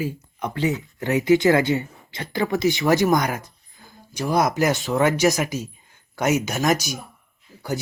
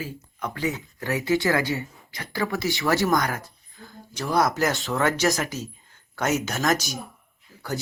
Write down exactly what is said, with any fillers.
आपले रयतेचे राजे छत्रपती शिवाजी महाराज जेव्हा आपल्या स्वराज्यासाठी काही धनाची